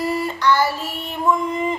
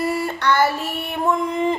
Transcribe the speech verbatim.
அலீமுன்